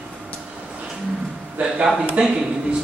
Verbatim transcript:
that got me thinking in these